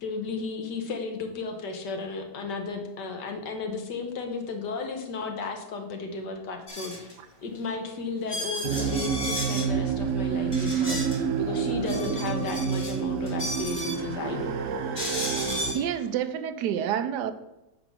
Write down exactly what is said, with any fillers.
probably he he fell into peer pressure, and another uh, and and at the same time, if the girl is not as competitive or cutthroat, it might feel that, oh, it's safe to spend the rest of my life with her because she doesn't have that much amount of aspirations as I do. Yes, definitely. And uh,